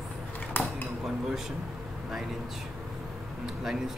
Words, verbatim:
you know conversion, nine inch nine inch